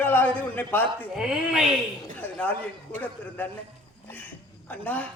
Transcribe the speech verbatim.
உன்னை பார்த்து அதனால் என் கூட பிறந்த அண்ணன் அண்ணா